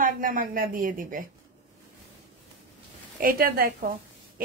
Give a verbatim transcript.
মাগনা মাগনা দিয়ে দিবে। এটা দেখো